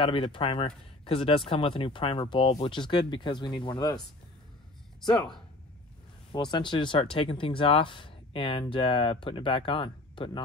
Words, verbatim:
That'll be the primer, because it does come with a new primer bulb, which is good because we need one of those. So we'll essentially just start taking things off and uh, putting it back on, putting on